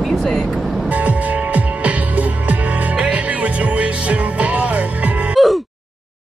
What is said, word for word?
music. Baby, what you wishing for?